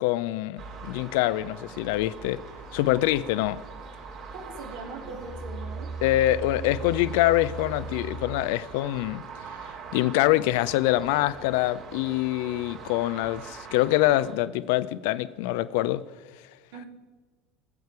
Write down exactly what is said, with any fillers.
con Jim Carrey, no sé si la viste. Súper triste, ¿no? ¿Cómo se llama? Eh, es con Jim Carrey, es con, con, es con Jim Carrey, que hace de la máscara, y con las, creo que era la, la tipa del Titanic, no recuerdo.